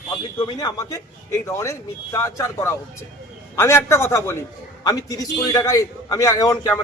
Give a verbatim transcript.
Public ডোমেইনে আমাকে এই ধরনের মিথ্যাচার করা হচ্ছে। আমি একটা কথা বলি, আমি তিরিশ কোটি টাকায় আমি এমন ক্যামেরা